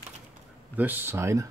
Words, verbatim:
this side